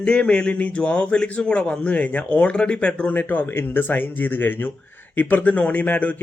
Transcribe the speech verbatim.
എൻ്റെ മേലിൽ ഇനി ജോവോ ഫെലിക്സും കൂടെ വന്നു കഴിഞ്ഞാൽ ഓൾറെഡി പെഡ്രോ നെറ്റോ ഉണ്ട്, സൈൻ ചെയ്ത് കഴിഞ്ഞു. ഇപ്പുറത്ത് നോണി മാഡോയ്ക്ക്